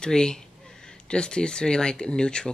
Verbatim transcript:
Three, just these three like neutral